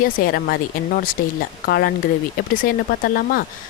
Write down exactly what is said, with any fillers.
செய்கிற மாதிரி என்னோடய ஸ்டைலில் காளான் கிரேவி எப்படி செய்யணும்னு பார்த்தலாமா?